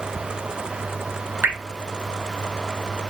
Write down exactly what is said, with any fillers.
(no speech)